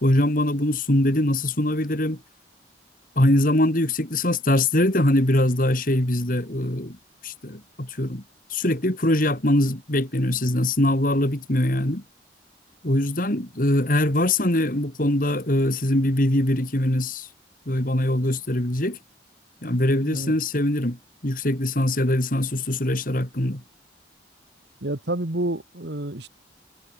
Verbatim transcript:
Hocam bana bunu sun dedi. Nasıl sunabilirim? Aynı zamanda yüksek lisans dersleri de hani biraz daha şey bizde e, işte atıyorum sürekli bir proje yapmanız bekleniyor sizden. Sınavlarla bitmiyor yani. O yüzden e, eğer varsa hani bu konuda e, sizin bir bilgi birikiminiz e, bana yol gösterebilecek. Yani Evet. verebilirseniz sevinirim. Yüksek lisans ya da lisansüstü süreçler hakkında. Ya tabii bu